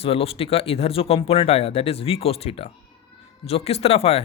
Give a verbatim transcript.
velocity का इधर जो कंपोनेंट आया that is we cos theta, जो किस तरफ आया है